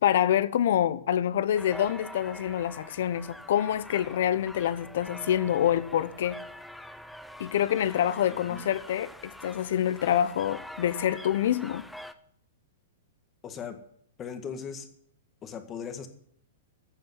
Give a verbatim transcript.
para ver cómo, a lo mejor desde dónde estás haciendo las acciones o cómo es que realmente las estás haciendo o el por qué. Y creo que en el trabajo de conocerte estás haciendo el trabajo de ser tú mismo. O sea, pero entonces, o sea, podrías